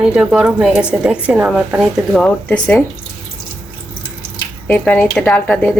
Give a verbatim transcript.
পানিটা গরম হয়ে গেছে, দেখছেন আমার পানিতে ধোয়া উঠতেছে। এই পানিতে ডালটা দিয়ে